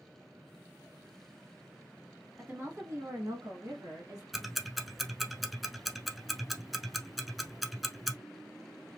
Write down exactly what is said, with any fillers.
At the mouth of the Orinoco River is